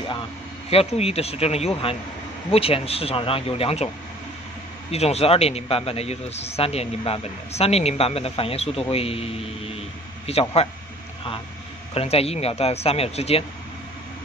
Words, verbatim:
啊，需要注意的是，这种 U 盘目前市场上有两种，一种是 二点零 版本的，一种是 三点零 版本的。三点零 版本的反应速度会比较快啊，可能在一秒到三秒之间。